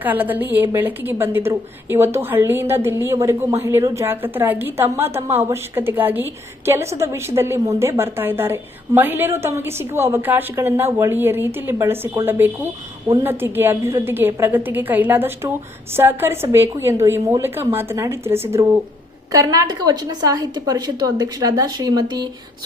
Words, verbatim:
ಕಾಲದಲ್ಲಿ ಬೆಳಕಿಗೆ ಬಂದಿದ್ರು. ಇವತ್ತು ಹಳ್ಳಿಯಿಂದ ದಿಲ್ಲಿಯವರೆಗೂ ಮಹಿಳೆಯರು ಜಾಗೃತರಾಗಿ ತಮ್ಮ ತಮ್ಮ ಅವಶ್ಯಕತೆಗಾಗಿ ಕೆಲಸದ ವಿಷಯದಲ್ಲಿ ಮುಂದೆ ಬರ್ತಾ ಇದ್ದಾರೆ. ಮಹಿಳೆಯರು ತಮಗೆ ಸಿಗುವ ಅವಕಾಶಗಳನ್ನು ಒಳ್ಳೆಯ ರೀತಿಯಲ್ಲಿ ಬಳಸಿಕೊಳ್ಳಬೇಕು, ಉನ್ನತಿಗೆ, ಅಭಿವೃದ್ಧಿಗೆ, ಪ್ರಗತಿಗೆ ಕೈಲಾದಷ್ಟು ಸಹಕರಿಸಬೇಕು ಎಂದು ಈ ಮೂಲಕ ಮಾತನಾಡಿ ತಿಳಿಸಿದರು. ಕರ್ನಾಟಕ ವಚನ ಸಾಹಿತ್ಯ ಪರಿಷತ್ತು ಅಧ್ಯಕ್ಷರಾದ ಶ್ರೀಮತಿ